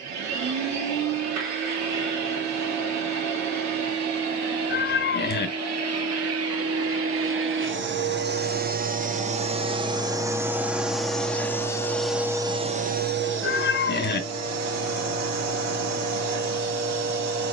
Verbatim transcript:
(no speech)